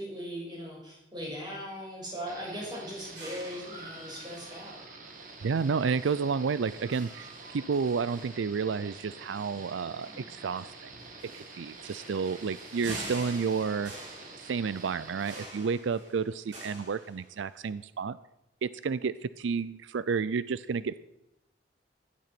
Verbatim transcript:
completely, you know, lay down, so I I guess I'm just very, you know, stressed out. Yeah, no, and it goes a long way, like, again, people, I don't think they realize just how, uh, exhausting it could be to still like, you're still in your same environment, right? If you wake up, go to sleep, and work in the exact same spot, it's gonna get fatigued for or you're just gonna get